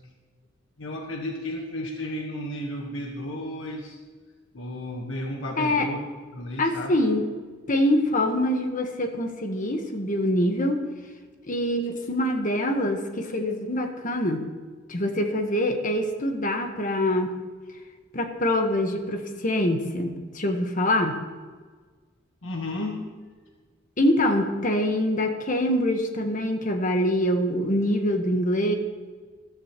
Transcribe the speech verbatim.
Eu acredito que ele esteja no nível B dois ou B um para B É, dois, ali, sabe? assim, tem formas de você conseguir subir o nível, e uma delas que seria bem bacana de você fazer é estudar para para provas de proficiência. Deixa eu ouvir falar? Uhum. Então, tem da Cambridge também, que avalia o o nível do inglês.